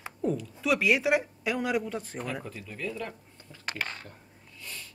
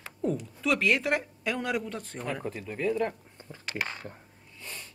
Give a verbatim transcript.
Uh, due pietre e una reputazione. Eccoti due pietre. Fortissimo.